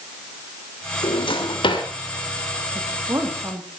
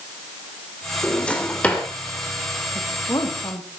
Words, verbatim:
Ups.